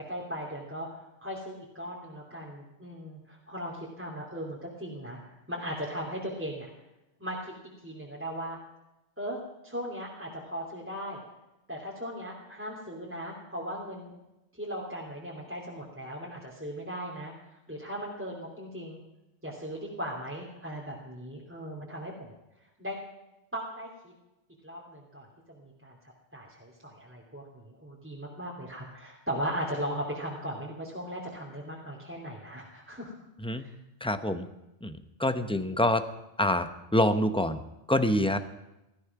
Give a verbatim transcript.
ล้ ๆ ปลายเดือนก็ค่อยซื้ออีกก้อนหนึ่งแล้วกัน อืม พอลองคิดตามแล้ว เออ มันก็จริงนะ มันอาจจะทำให้ตัวเองเนี่ยมาคิดอีกทีหนึ่งก็ได้ว่า เออ ช่วงเนี้ยอาจจะพอซื้อได้ แต่ถ้าช่วงเนี้ยห้ามซื้อนะ เพราะว่าเงินที่เรากันไว้เนี่ยมันใกล้จะหมดแล้ว มันอาจจะซื้อไม่ได้นะ หรือถ้ามันเกินงบจริง ๆ อย่าซื้อดีกว่าไหม อะไรแบบนี้ เออ มันทำให้ผมได้ ต้องได้คิดอีกรอบหนึ่งก่อนที่จะมีการจับจ่ายใช้สอยอะไรพวกนี้ โอ้ ดีมาก ๆ เลยครับ แต่ว่าอาจจะลองเอาไปทำก่อน ไม่รู้ว่าช่วงแรกจะทำได้มากน้อยแค่ไหนนะ อือฮึ ครับผม อืม ก็จริง ๆ ก็ อ่า ลองดูก่อนก็ดีครับ